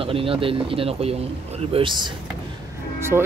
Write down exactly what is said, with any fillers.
kanina dahil inano ko yung reverse. So